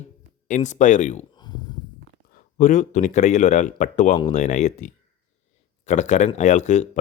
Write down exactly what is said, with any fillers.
Inspire you. ഒരു തുണിക്കടയിൽ ഒരാൾ പട്ട് വാങ്ങുന്നതിനായി എത്തി. കടക്കാരൻ അയാൾക്ക്